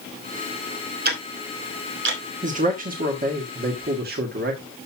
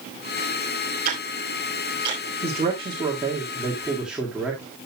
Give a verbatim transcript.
His directions were obeyed, and they pulled ashore directly.